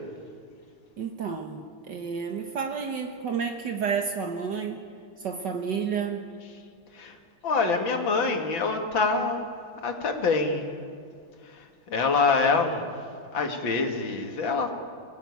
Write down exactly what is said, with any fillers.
Então, eh, me fala aí como é que vai a sua mãe, sua família? Olha, minha mãe, ela tá até bem. Ela, ela, às vezes, ela